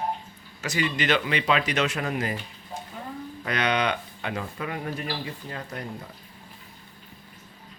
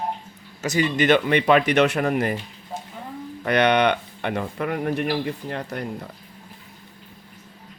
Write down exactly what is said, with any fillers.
Kasi di daw, may party daw siya nun eh. Ah. Kaya, ano, pero nandiyan yung gift niya ata yun.